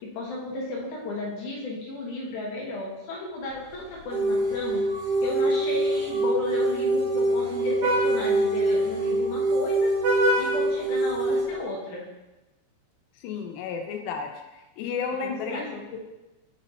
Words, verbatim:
E pode acontecer muita coisa. Dizem que o livro é melhor, só que mudaram tanta coisa na trama, eu não achei bom ler o livro, porque eu posso me decepcionar de ter no livro uma coisa e quando chegar na hora ser outra. Sim, é verdade. E eu O que você lembrei acha?